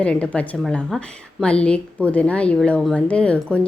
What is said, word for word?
ரெண்டு பச்சை மிளகாய், மல்லி, புதினா இவ்வளோ வந்து கொஞ்சம்